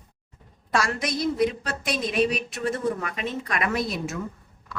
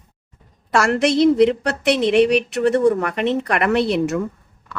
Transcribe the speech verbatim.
தந்தையின் விருப்பத்தை நிறைவேற்றுவது ஒரு மகனின் கடமை என்றும்,